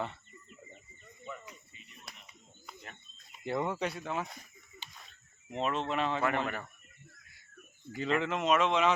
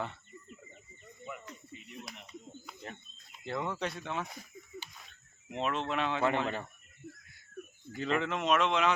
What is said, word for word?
કેવો કશું તમારે મોડો બનાવો બનાવો ગિલોડીનો મોડો બનાવો